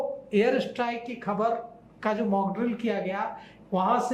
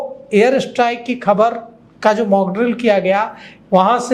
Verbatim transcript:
air strike की खबर का जो मॉक ड्रिल किया गया वहाँ से